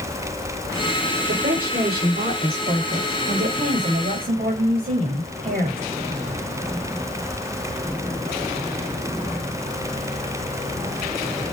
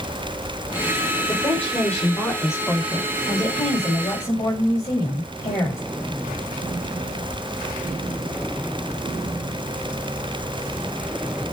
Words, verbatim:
The French nation bought this portrait, and it hangs in the Luxembourg Museum, Paris.